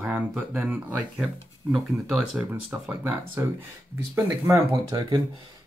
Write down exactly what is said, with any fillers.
hand, but then I kept knocking the dice over and stuff like that. So if you spend a command point token,